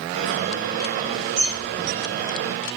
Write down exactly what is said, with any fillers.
(no speech)